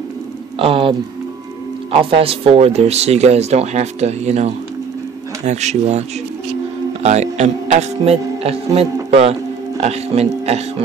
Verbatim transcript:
Um, I'll fast forward there so you guys don't have to, you know, actually watch. I am Ahmed, Ahmed, bruh, Ahmed, Ahmed.